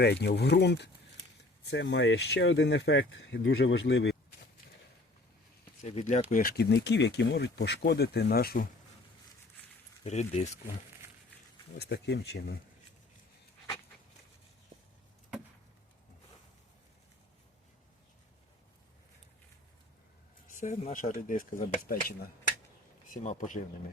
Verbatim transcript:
безпосередньо в ґрунт. Це має ще один ефект, дуже важливий. Це відлякує шкідників, які можуть пошкодити нашу редиску. Ось таким чином. Все, наша редиска забезпечена всіма поживними